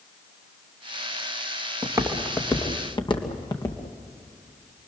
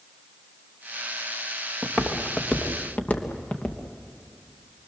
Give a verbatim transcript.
(no speech)